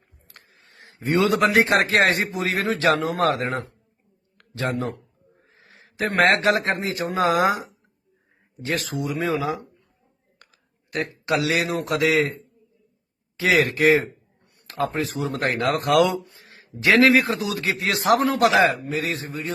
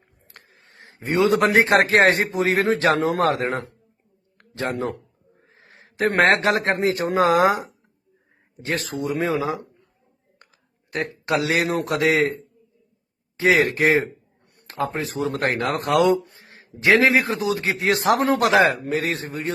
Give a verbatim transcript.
ਵਿਉਂਤਬੰਦੀ ਕਰਕੇ ਆਏ ਸੀ ਪੂਰੀ ਨੂੰ ਜਾਨੋਂ ਮਾਰ ਦੇਣਾ, ਜਾਨੋਂ। ਤੇ ਮੈਂ ਗੱਲ ਕਰਨੀ ਚਾਹੁੰਦਾ, ਜੇ ਸੂਰਮੇ ਹੋਣਾ ਤੇ ਕੱਲੇ ਨੂੰ ਕਦੇ ਘੇਰ ਕੇ ਆਪਣੀ ਸੂਰਮਤਾਈ ਨਾ ਵਿਖਾਓ। ਜਿਹਨੇ ਵੀ ਕਰਤੂਤ ਕੀਤੀ ਹੈ ਸਭ ਨੂੰ ਪਤਾ ਹੈ। ਮੇਰੀ ਇਸ ਵੀਡੀਓ